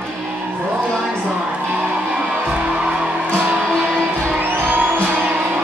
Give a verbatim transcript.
For all eyes on